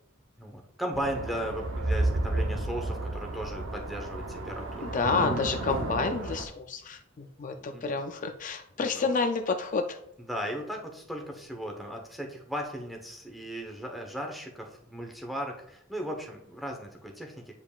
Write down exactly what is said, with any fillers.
Ну вот. Комбайн для в для изготовления соусов, который тоже поддерживает температуру. Да, даже комбайн для соусов. Ну, это М. прям профессиональный подход. Да, и вот так вот столько всего там, от всяких вафельниц и жа жарщиков, мультиварок, ну и, в общем, разной такой техники.